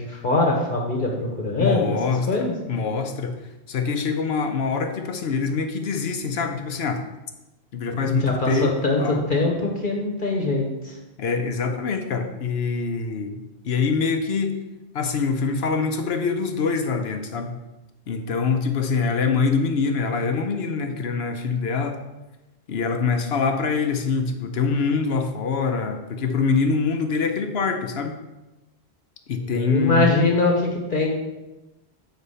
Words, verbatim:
Fora a família procurando, essas Mostra, coisas? mostra. Só que aí chega uma, uma hora que, tipo assim, eles meio que desistem, sabe? Tipo assim, ah, tipo, já faz Já muito passou tempo e tanto tal. tempo que não tem jeito. É, exatamente, cara. E, e aí meio que, assim, o filme fala muito sobre a vida dos dois lá dentro, sabe? Então, tipo assim, ela é mãe do menino, ela ama o menino, né? Criando o filho dela. E ela começa a falar pra ele, assim, tipo, tem um mundo lá fora. Porque pro menino o mundo dele é aquele quarto, sabe? E tem. Nem imagina o que que tem.